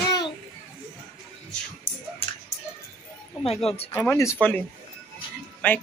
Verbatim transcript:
Oh my god, my money is falling. My